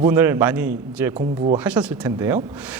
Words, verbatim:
부분을 많이 이제 공부하셨을 텐데요.